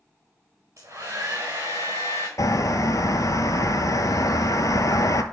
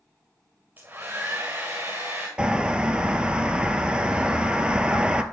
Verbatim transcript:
(no speech)